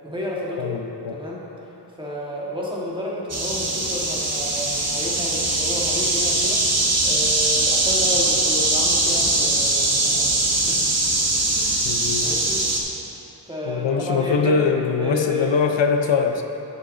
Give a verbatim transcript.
وهي رفضته. تمام. فوصل لدرجه ان هو من كتر ما عيطها وهو مريض بيها كده اخدها وعمل فيها ماشي. مش المفروض الممثل اللي هو خالد صالح